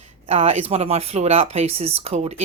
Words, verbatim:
uh, is one of my fluid art pieces called